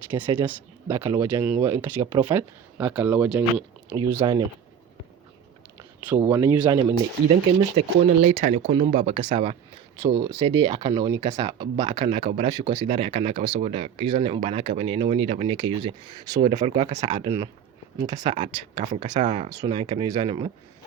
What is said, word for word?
cikin settings za ka kalla wajen in ka shiga profile za ka kalla wajen username. So wannan username ne idan kai mistake ko na letter ne ko number baka sa ba so sai dai akan na wani kasa ba akan naka ba za su consider akan naka ba saboda username ba naka bane na wani daban ne kai using. So da farko aka sa at din nan in ka sa at kafin ka sa sunayen ka na username